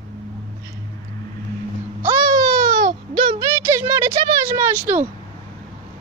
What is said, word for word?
Oh, dan buurt is maar het hebben we